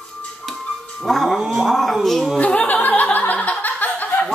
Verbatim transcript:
Wow! Wow!